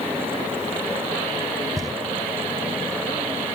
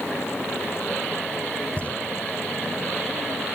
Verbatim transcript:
(no speech)